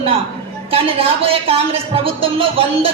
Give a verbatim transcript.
కానీ రాబోయే కాంగ్రెస్ ప్రభుత్వంలో వంద